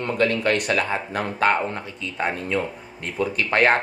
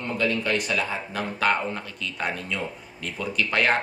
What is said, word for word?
magaling kayo sa lahat ng taong nakikita ninyo. Di porki payat